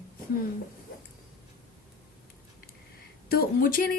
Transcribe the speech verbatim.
तो मुझे नहीं